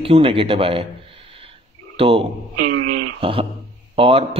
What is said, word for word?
क्यों नेगेटिव आया है। तो और